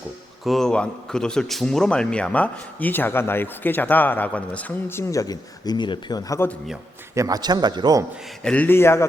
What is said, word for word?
그, 왕, 그것을 줌으로 말미암아 이 자가 나의 후계자다라고 하는 건 상징적인 의미를 표현하거든요. 예, 마찬가지로 엘리야가